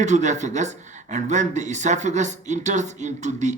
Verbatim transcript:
to the esophagus, and when the esophagus enters into the